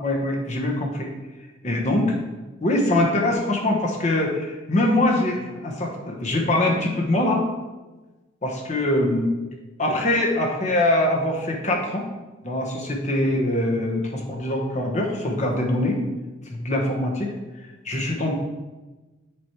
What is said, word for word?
Ouais, ouais, j'ai bien compris. Et donc, oui, ça m'intéresse franchement parce que même moi, j'ai un certain- j'ai parlé un petit peu de moi là, parce que euh, après, après euh, avoir fait quatre ans dans la société euh, de transport d'hydrocarbures, sauvegarde des données, c'est de l'informatique, je suis tombé